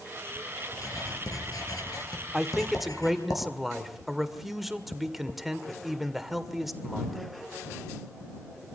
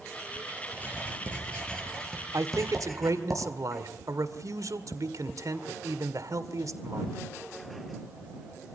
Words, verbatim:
I think it's a greatness of life, a refusal to be content at even the healthiest moment.